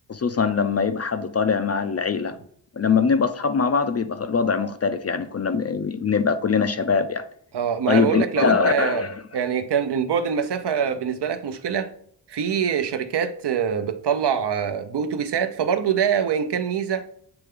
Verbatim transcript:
خصوصًا لمّا يبقى حد طالع مع العيلة، ولمّا بنبقى أصحاب مع بعض بيبقى الوضع مختلف يعني كنا ب بنبقى كلنا شباب يعني. آه، ما أنا طيب باقول أنت لك لو أنت يعني كان من بُعد المسافة بالنسبة لك مشكلة، في شركات بتطلّع بأوتوبيسات، فبرضه ده وإن كان ميزة